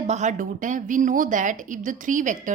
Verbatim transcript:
बाहर डॉट है. We know that if the three vectors